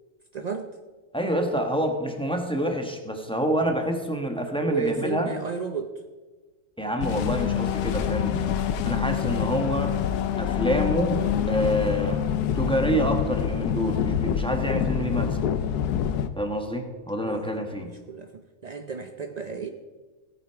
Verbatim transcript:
افتكرت. ايوه يا اسطى، هو مش ممثل وحش، بس هو انا بحسه ان الافلام اللي في فيلم بيعملها. اي روبوت. يا عم والله مش قصدي كده فاهم. انا حاسس ان هو افلامه آه تجاريه اكتر من دول، مش عايز يعمل فيلم ليه مكسب. فاهم قصدي؟ هو ده اللي انا بتكلم مش فيه. كل افلام، لا انت محتاج بقى ايه،